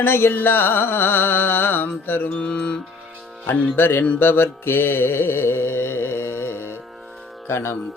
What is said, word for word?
எல்லாம் தரும் அன்பர் என்பவர்க்கே கணம்